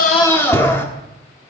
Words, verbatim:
(no speech)